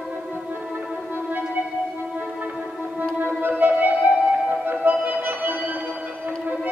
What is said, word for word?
(no speech)